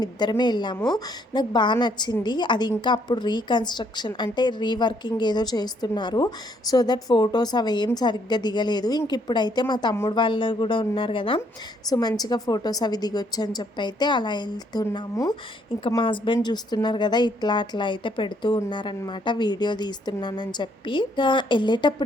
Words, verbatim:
ఇద్దరమే వెళ్ళాము. నాకు బాగా నచ్చింది. అది ఇంకా అప్పుడు రీకన్స్ట్రక్షన్ అంటే రీవర్కింగ్ ఏదో చేస్తున్నారు. సో దట్ ఫొటోస్ అవి ఏం సరిగ్గా దిగలేదు. ఇంక ఇప్పుడైతే మా తమ్ముడు వాళ్ళు కూడా ఉన్నారు కదా, సో మంచిగా ఫొటోస్ అవి దిగొచ్చు అని చెప్పి అయితే అలా వెళ్తున్నాము. ఇంకా మా హస్బెండ్ చూస్తున్నారు కదా, ఇట్లా అట్లా అయితే పెడుతూ ఉన్నారనమాట వీడియో తీస్తున్నానని చెప్పి. వెళ్ళేటప్పుడు